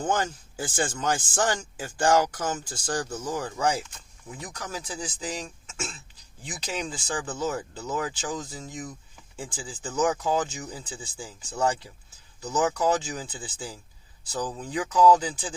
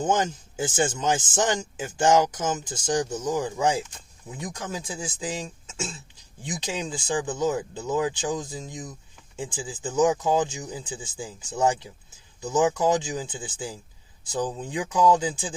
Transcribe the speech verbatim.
one, it says, my son, if thou come to serve the Lord, right? When you come into this thing, you came to serve the Lord. The Lord chosen you into this. The Lord called you into this thing. So like him. The Lord called you into this thing. So when you're called into this